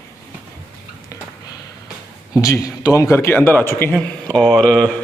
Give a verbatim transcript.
जी, तो हम घर के अंदर आ चुके हैं और